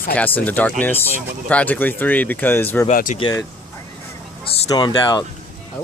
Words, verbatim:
Cast into Darkness, practically three, because we're about to get stormed out